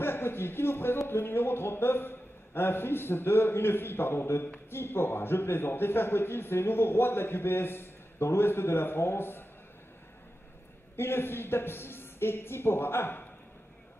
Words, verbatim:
Père Coty, qui nous présente le numéro trente-neuf, un fils de, une fille pardon, de Tipora. Je plaisante. Les frères Coty, c'est les nouveaux rois de la Q P S dans l'ouest de la France. Une fille d'Apsis et Tipora. Ah,